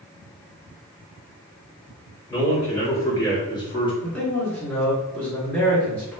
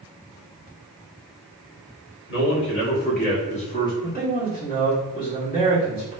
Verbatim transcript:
No one can ever forget this first. What they wanted to know was an American's